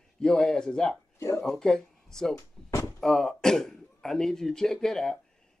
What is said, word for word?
your ass is out. Yep. Okay? So uh, I need you to check that out.